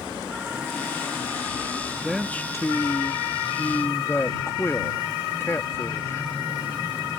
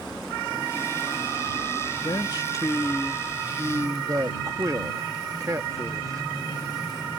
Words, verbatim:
Thence to use that quill, catfish.